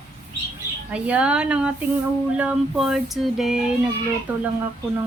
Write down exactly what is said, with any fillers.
Ayan ang ating ulam for today. Nagluto lang ako ng